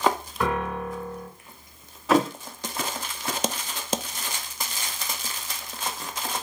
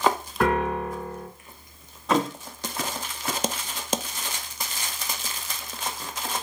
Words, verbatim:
(no speech)